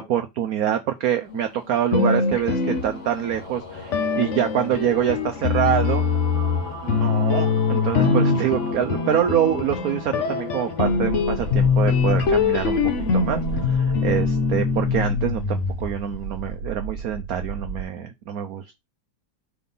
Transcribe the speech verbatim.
oportunidad, porque me ha tocado lugares que a veces que están tan lejos y ya cuando llego ya está cerrado. No, entonces pues te digo, pero lo, lo estoy usando también como parte de un pasatiempo de poder caminar un poquito más, este, porque antes no tampoco yo no, no me era muy sedentario, no me, no me gusta.